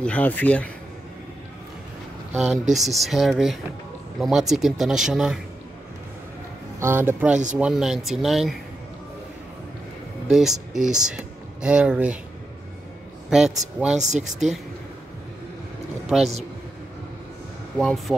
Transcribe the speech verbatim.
we have here, and this is Henry Nomatic International, and the price is one ninety-nine. This is Henry Pet one sixty. The price is one forty.